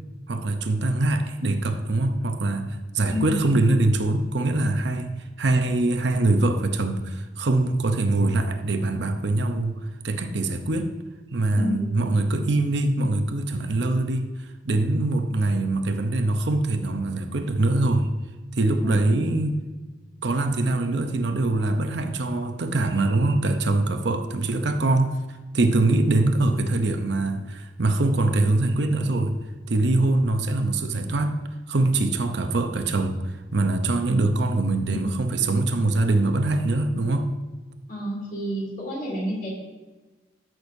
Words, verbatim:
hoặc là chúng ta ngại đề cập, đúng không? Hoặc là giải quyết không đến nơi đến chốn, có nghĩa là hai hai hai người vợ và chồng không có thể ngồi lại để bàn bạc với nhau cái cách để giải quyết, mà mọi người cứ im đi, mọi người cứ chẳng hạn lơ đi, đến một ngày mà cái vấn đề nó không thể nào mà giải quyết được nữa rồi thì lúc đấy có làm thế nào nữa thì nó đều là bất hạnh cho tất cả mà, đúng không? Cả chồng cả vợ, thậm chí là các con. Thì Tường nghĩ đến ở cái thời điểm mà mà không còn cái hướng giải quyết nữa rồi thì ly hôn nó sẽ là một sự giải thoát, không chỉ cho cả vợ cả chồng mà là cho những đứa con của mình, để mà không phải sống trong một gia đình mà bất hạnh nữa, đúng không? Ờ, thì cũng có thể là như thế.